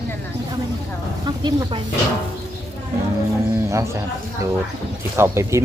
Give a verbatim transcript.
นั่นน่ะเอาไปให้เขาเอาพิมพ์เข้าไปอืมเอาซะเดี๋ยวที่เขาไปพิมพ์